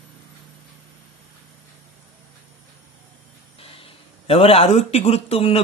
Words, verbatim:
এবারে আরো একটি গুরুত্বপূর্ণ